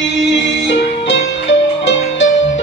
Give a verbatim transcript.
(no speech)